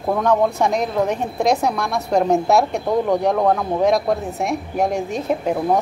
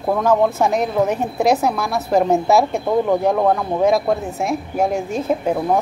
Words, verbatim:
Con una bolsa negra y lo dejen tres semanas fermentar, que todos los días lo van a mover, acuérdense, ¿eh? Ya les dije, pero no